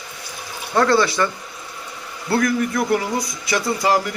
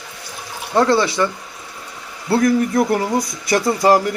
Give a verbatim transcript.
Arkadaşlar bugün video konumuz çatıl tamiri